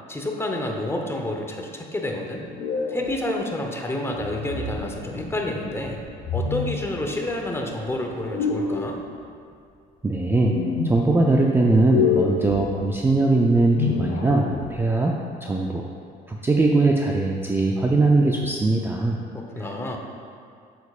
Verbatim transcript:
지속 가능한 농업 정보를 자주 찾게 되거든. 퇴비 사용처럼 자료마다 의견이 달라서 좀 헷갈리는데 어떤 기준으로 신뢰할 만한 정보를 고르면 좋을까? 네, 정보가 다를 때는 먼저 공신력 있는 기관이나 대학, 정부, 국제기구의 자료인지 확인하는 게 좋습니다. 그렇구나.